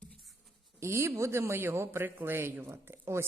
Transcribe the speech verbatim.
І будемо його приклеювати. Ось.